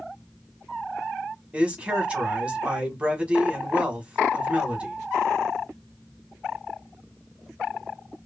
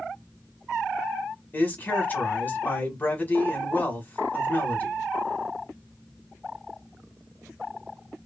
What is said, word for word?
It is characterized by brevity and wealth of melody.